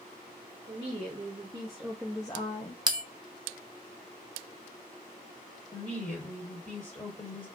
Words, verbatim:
Immediately the beast opened his eyes. Immediately the beast opened his